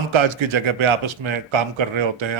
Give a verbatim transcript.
काज की जगह पे आपस में काम कर रहे होते हैं।